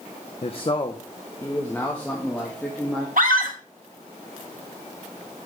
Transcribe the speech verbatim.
If so, he was now something like fifty miles.